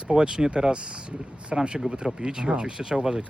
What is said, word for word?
Społecznie teraz staram się go wytropić. Aha. Oczywiście trzeba uważać